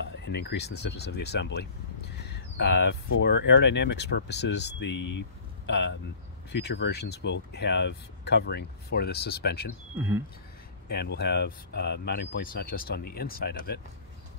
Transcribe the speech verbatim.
uh, and increasing the stiffness of the assembly. Uh, for aerodynamics purposes, the um, future versions will have covering for the suspension, mm-hmm. and will have uh, mounting points not just on the inside of it,